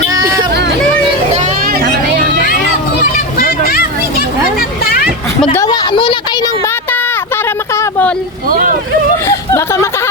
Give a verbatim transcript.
Maggawa muna kayo ng bata para makahabol. Baka makahabol.